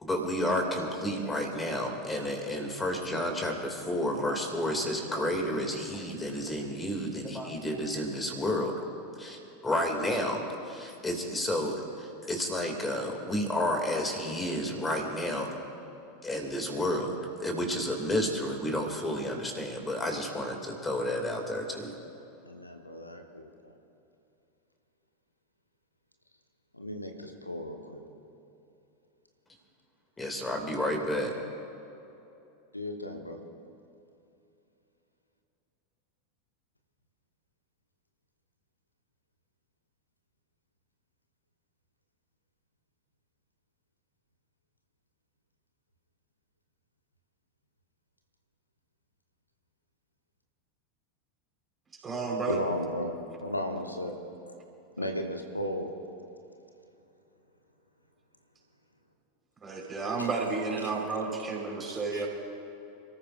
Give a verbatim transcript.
but we are complete right now. And in First John chapter four, verse four, it says, greater is he that is in you than he that is in this world. Right now. It's so it's like uh, we are as he is right now in this world, which is a mystery we don't fully understand. But I just wanted to throw that out there too. Amen, brother. Let me make this call real quick. Yes, sir. I'll be right back. Do your thing, brother. What's going on, brother? Hold on a second. Making this poll. Right, yeah, I'm about to be in and out, bro. Just came in to say, uh,